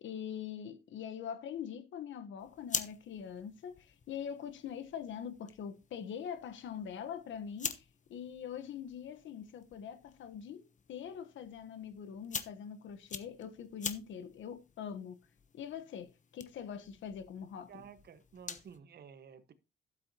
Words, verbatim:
E, e aí eu aprendi com a minha avó quando eu era criança, e aí eu continuei fazendo porque eu peguei a paixão dela pra mim, e hoje em dia, assim, se eu puder passar o dia inteiro fazendo amigurumi, fazendo crochê, eu fico o dia inteiro. Eu amo. E você? O que que você gosta de fazer como hobby? Caraca, não, assim, é.